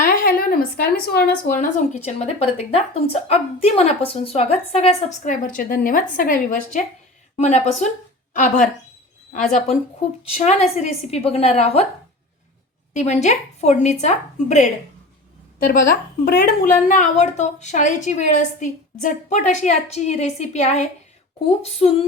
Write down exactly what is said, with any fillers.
Hi hello नमस्कार, मी Suvarna Suvarna home kitchen मध्ये परत एकदा तुमचं अगदी मनापासून स्वागत. सगळ्या सबस्क्रायबरचे धन्यवाद, सगळ्या व्ह्यूअर्सचे मनापासून आभार. आज आपण खूप छान अशी रेसिपी बघणार आहोत, ती म्हणजे फोडणीचा ब्रेड. तर बघा, ब्रेड मुलांना आवडतो, शाळेची वेळ असती, झटपट अशी आजची ही रेसिपी आहे. खूप सुंदर